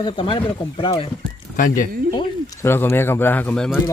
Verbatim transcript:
Esta madre me lo compraba. Canche, ¿se lo comía a comprar a comer, man?